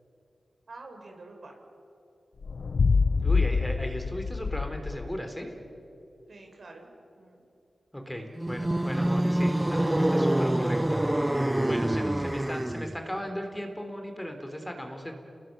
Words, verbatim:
Uy, ahí, ahí- ahí estuviste supremamente segura, ¿sí? Ok, bueno, bueno, Moni, sí, la respuesta es súper correcta. Bueno, se, se me está, se me está acabando el tiempo, Moni, pero entonces hagamos el